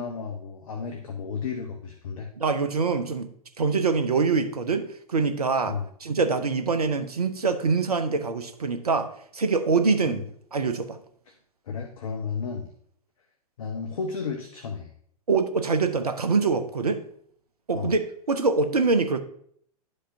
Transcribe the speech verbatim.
동남아고 아메리카 뭐 어디를 가고 싶은데? 나 요즘 좀 경제적인 여유 있거든. 그러니까 음. 진짜 나도 이번에는 진짜 근사한 데 가고 싶으니까 세계 어디든 알려줘봐. 그래? 그러면은 나는 호주를 추천해. 어, 어, 잘 됐다. 나 가본 적 없거든. 어, 어. 근데 호주가 어떤 면이 그렇?